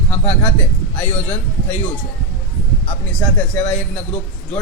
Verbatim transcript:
ખાંભા ખાતે આયોજન થયું છે. આપની સાથે સેવા યજ્ઞ ગ્રુપ જોડ